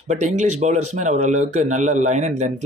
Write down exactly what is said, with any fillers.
but English பவுலர்ஸுமே ஓரளவுக்கு நல்ல line and length